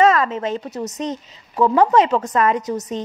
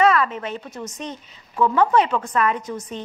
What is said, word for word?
ఆమె వైపు చూసి గుమ్మం వైపు ఒకసారి చూసి